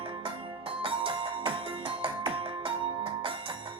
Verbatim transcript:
(no speech)